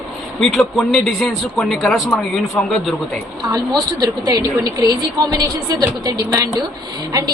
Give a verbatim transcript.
వీటిలో కొన్ని డిజైన్స్ కొన్ని కలర్స్ మనకు యూనిఫామ్ గా దొరుకుతాయి, ఆల్మోస్ట్ దొరుకుతాయి. కొన్ని క్రేజీ కాంబినేషన్స్ దొరుకుతాయి డిమాండ్. అండ్